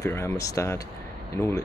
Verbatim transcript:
Your Amistad in all its